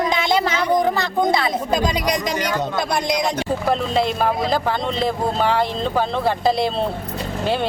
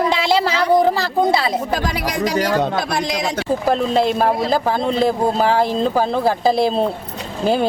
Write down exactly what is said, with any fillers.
ఉండాలి, మా ఊరు మాకు ఉండాలి. పుట్ట పనికి వెళ్తే మేము పుట్ట పని లేదని కుప్పలు ఉన్నాయి, మా ఊళ్ళో పనులు లేవు, మా ఇల్లు పన్ను కట్టలేము మేము.